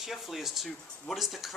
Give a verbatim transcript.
carefully as to what is the correct